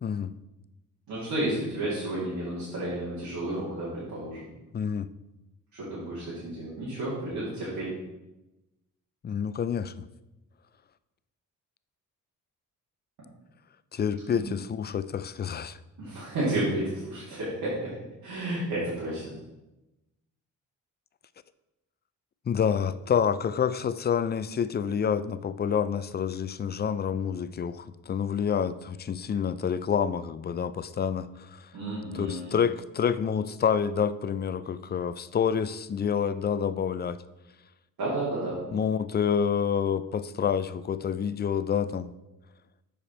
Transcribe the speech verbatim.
Ну что, если у тебя сегодня нету настроения на тяжелый рок, да, предположим? Мгм. Что ты будешь с этим делать? Ничего, придется терпеть. Ну, конечно. Терпеть и слушать, так сказать. Терпеть и слушать. Это точно. Да, так, а как социальные сети влияют на популярность различных жанров музыки? Ух, это, ну, влияет очень сильно, это реклама, как бы, да, постоянно. То есть Мгм. трек, трек могут ставить, да, к примеру, как э, в сторис делать, да, добавлять. Да-да-да-да. Могут э, подстраивать какое-то видео, да, там.